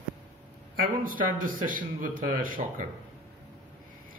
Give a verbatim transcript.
I want to start this session with a shocker.